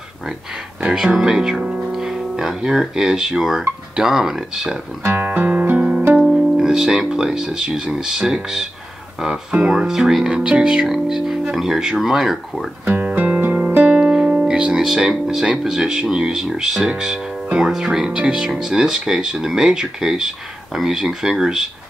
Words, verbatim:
right? There's your major. Now here is your dominant seven in the same place. That's using the six, uh, four, three, and two strings. And here's your minor chord, using the same the same position, using your six, four, three, and two strings. In this case, in the major case, I'm using fingers